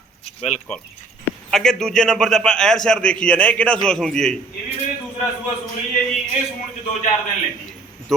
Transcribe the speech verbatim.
ਬਿਲਕੁਲ। ਅੱਗੇ ਦੂਜੇ ਨੰਬਰ ਤੇ ਆਪਾਂ ਐਰ ਸ਼ਹਿਰ ਦੇਖੀ ਜਾਂਦੇ, ਇਹ ਕਿਹੜਾ ਸੂਆ ਸੁੰਦੀ ਹੈ ਜੀ? ਇਹ ਵੀ ਵੀਰੇ ਦੂਸਰਾ ਸੂਆ ਸੂਣੀ ਹੈ ਜੀ, ਇਹ ਸੂਣ ਚ ਦੋ ਚਾਰ ਦਿਨ ਲੈਂਦੀ ਹੈ।